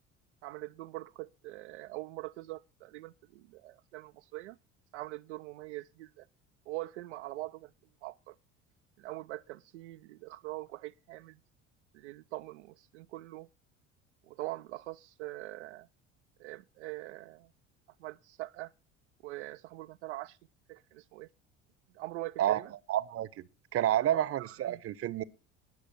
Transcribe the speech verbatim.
عملت دور برضو، كانت آه، أول مرة تظهر تقريبا في الأفلام المصرية، بس عملت دور مميز جدا. وهو الفيلم على بعضه كان فيلم عبقري، من أول بقى التمثيل للإخراج، وحيد حامد للطاقم الممثلين كله، وطبعا بالأخص آه، آه، آه، أحمد السقا وصاحبه اللي كان طالع عشري، مش فاكر كان اسمه إيه، عمرو واكد تقريبا. عم عم كده كان علامة أحمد السقا في الفيلم.